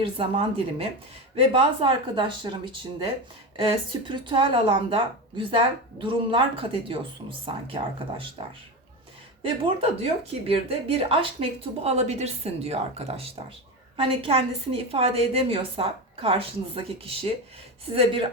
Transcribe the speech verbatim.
bir zaman dilimi ve bazı arkadaşlarım için de e, spiritüel alanda güzel durumlar kat ediyorsunuz sanki arkadaşlar. Ve burada diyor ki bir de bir aşk mektubu alabilirsin diyor arkadaşlar. Hani kendisini ifade edemiyorsa karşınızdaki kişi size bir